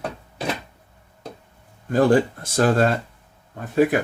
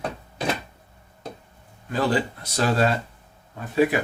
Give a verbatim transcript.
milled it so that my pickup